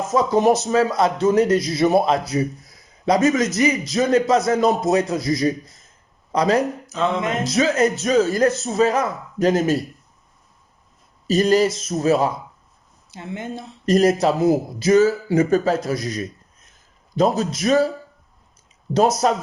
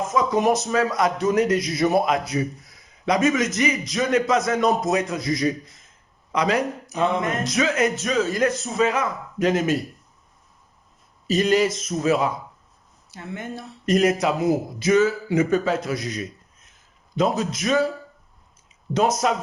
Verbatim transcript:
parfois commencent même à donner des jugements à Dieu. La Bible dit, Dieu n'est pas un homme pour être jugé. Amen. Amen. Dieu est Dieu, il est souverain, bien-aimé. Il est souverain. Amen. Il est amour. Dieu ne peut pas être jugé. Donc Dieu, dans sa